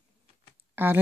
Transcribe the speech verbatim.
Add